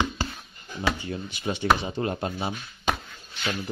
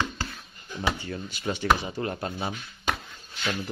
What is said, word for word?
Madiun sebelas tiga puluh satu delapan enam dan untuk